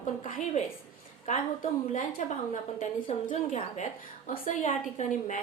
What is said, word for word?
पण काही वेळेस काय होतं, मुलांच्या भावना पण त्यांनी समजून घ्याव्यात असं या ठिकाणी